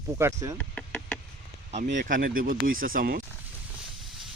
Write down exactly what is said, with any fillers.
পোকাছেন আমি এখানে দেব দুই চা চামচ